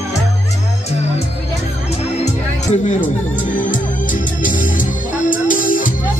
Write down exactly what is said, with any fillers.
Primero.